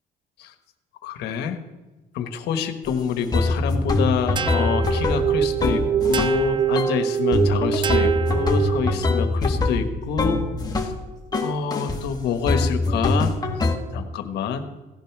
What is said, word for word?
그래? 그럼 초식 동물이고 사람보다 어, 키가 클 수도 있고 앉아 있으면 작을 수도 있고 서 있으면 클 수도 있고 어, 또 뭐가 있을까? 잠깐만.